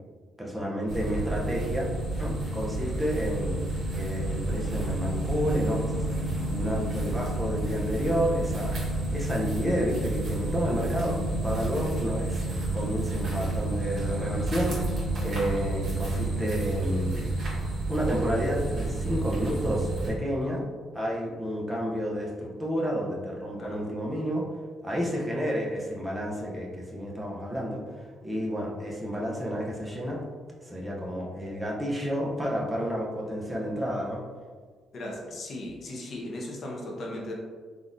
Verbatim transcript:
Personalmente mi estrategia consiste en que el precio me manipule, ¿no? Un alto debajo del día anterior, esa, esa liquidez que tiene todo el mercado, para luego una vez comience un patrón de, de reversión que consiste en una temporalidad de cinco minutos pequeña. Hay un cambio de estructura donde te ronca el último mínimo, ahí se genere ese imbalance que, que si bien estábamos hablando. Y bueno, ese imbalance una vez que se llena sería como el gatillo para, para una potencial entrada, ¿no? Verás, sí, sí, sí, en eso estamos totalmente